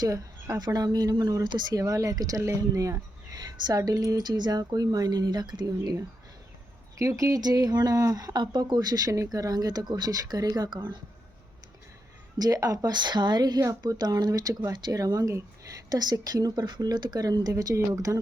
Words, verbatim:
ਆਪਣਾ ਮੇਨ ਮਨੋਰਥ ਸੇਵਾ ਲੈ ਕੇ ਚੱਲੇ ਹੁੰਦੇ ਆ। ਸਾਡੇ ਲਈ ਇਹ ਚੀਜ਼ਾਂ ਕੋਈ ਮਾਇਨੇ ਨਹੀਂ ਰੱਖਦੀਆਂ ਹੁੰਦੀਆਂ, ਕਿਉਂਕਿ ਜੇ ਹੁਣ ਆਪਾਂ ਕੋਸ਼ਿਸ਼ ਨਹੀਂ ਕਰਾਂਗੇ ਤਾਂ ਕੋਸ਼ਿਸ਼ ਕਰੇਗਾ ਕੌਣ? ਜੇ ਆਪਾਂ ਸਾਰੇ ਹੀ ਆਪੋ ਤਾਣ ਵਿੱਚ ਗਵਾਚੇ ਰਵਾਂਗੇ ਤਾਂ ਸਿੱਖੀ ਨੂੰ ਪ੍ਰਫੁੱਲਿਤ ਕਰਨ ਦੇ ਵਿੱਚ ਯੋਗਦਾਨ